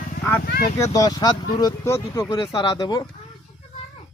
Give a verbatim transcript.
আট থেকে দশ হাত দূরত্ব দুটো করে চারা দেবো।